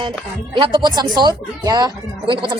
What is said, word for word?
And we have to put some salt. Yeah, we're going to put some